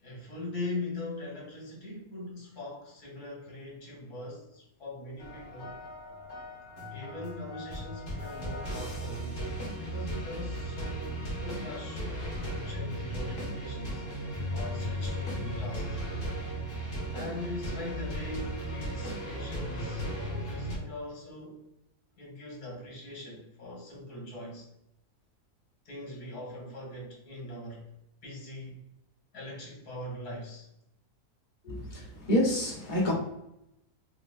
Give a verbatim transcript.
A full day without electricity could spark similar creative bursts for many people. Even conversations become more thoughtful because there was no rush to check notifications or switch between tasks. And it's like the day teaches patience, and also it gives the appreciation for simple joys, things we often forget in our busy electric powered lives. Yes, I